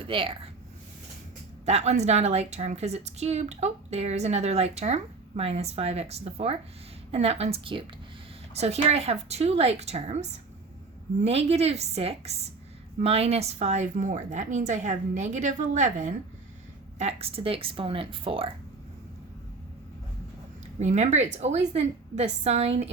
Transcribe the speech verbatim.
There. That one's not a like term because it's cubed. Oh, there's another like term, minus five x to the four, and that one's cubed. So here I have two like terms, negative six minus five more. That means I have negative eleven x to the exponent four. Remember, it's always the, the sign